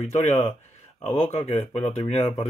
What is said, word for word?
victoria a Boca, que después la terminaron perdiendo.